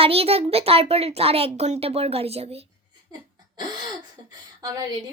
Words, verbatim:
দাঁড়িয়ে থাকবে, তারপরে তার এক ঘন্টা পর গাড়ি যাবে। আমরা রেডি